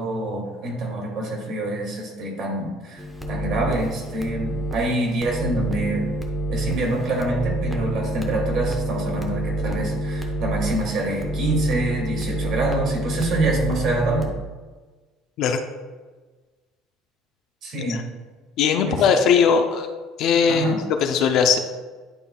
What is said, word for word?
o en Tamaulipas el frío es este, tan, tan grave. Este, hay días en donde es invierno claramente, pero las temperaturas estamos hablando de que tal vez la máxima sea de quince, dieciocho grados, y pues eso ya es más agradable. Claro. Sí, Y en época de es, frío, ¿qué es ajá. lo que se suele hacer?